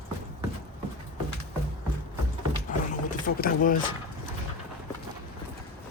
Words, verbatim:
I don't know what the fuck that was.